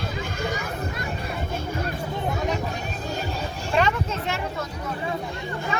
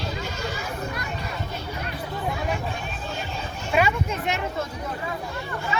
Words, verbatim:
Право хазяїн.